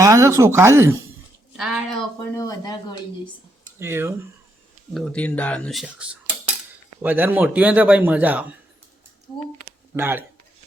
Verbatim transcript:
દાળ ચોખા જ દાળ પણ વધારે ગળી જઈશ એવું દો તીન દાળનું શાક વધારે મોટી હોય તો ભાઈ મજા આવે દાળ